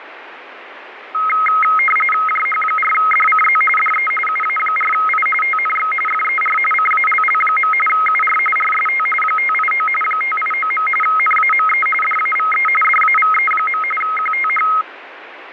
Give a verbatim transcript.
(no speech)